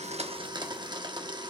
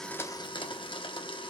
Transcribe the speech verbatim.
(no speech)